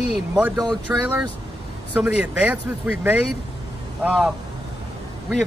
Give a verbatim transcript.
Mud Dog trailers, some of the advancements we've made. Uh,